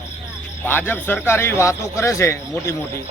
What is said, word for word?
ભાજપ સરકાર એવી વાતો કરે છે મોટી મોટી,